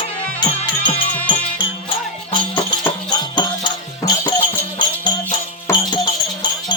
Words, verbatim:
(no speech)